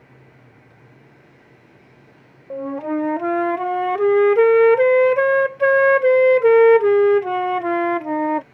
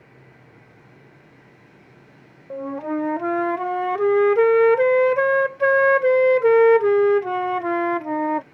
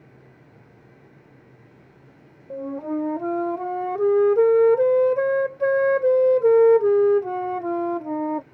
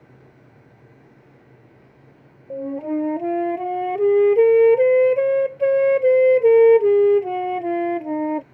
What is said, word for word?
(no speech)